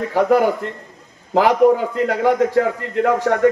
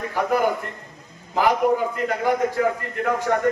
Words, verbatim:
खासदार असतील, महापौर असतील, नगराध्यक्ष असतील, जिल्हा परिषद